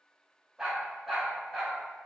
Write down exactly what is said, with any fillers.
(no speech)